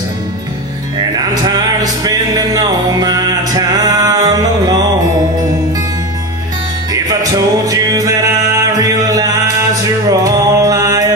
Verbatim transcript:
And I'm tired of spending all my time alone. If I told you that I realized you're all